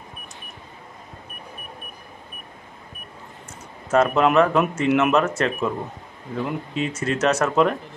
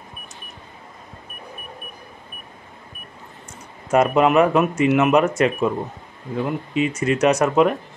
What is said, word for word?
তারপর আমরা এখন তিন নম্বরে চেক করব। দেখুন পি থ্রিতে আসার পরে